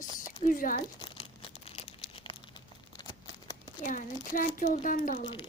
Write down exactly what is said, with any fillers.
güzel. Yani Trendyol'dan da alabilirsiniz.